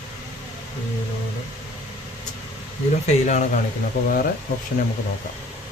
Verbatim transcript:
ഇതിലും ഫെയിലാണ് കാണിക്കുന്നത്. അപ്പോൾ വേറെ ഓപ്ഷൻ നമുക്ക് നോക്കാം.